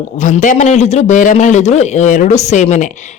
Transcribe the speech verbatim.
ಒಂದೇ ಮನೇಲಿದ್ರು ಬೇರೆ ಮನೇಲಿದ್ರು ಎರಡು ಸೇಮೇನೆ.